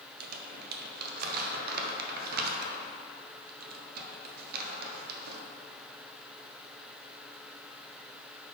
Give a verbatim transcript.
(no speech)